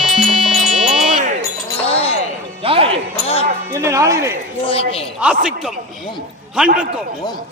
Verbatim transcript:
என்று நாடுகிறேன். ஆசைக்கும் அன்புக்கும்